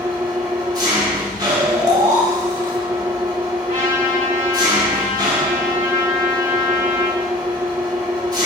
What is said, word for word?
(no speech)